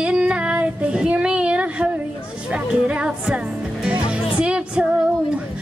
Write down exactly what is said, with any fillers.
Midnight, if they hear me in a hurry, it's just racket outside. Tiptoe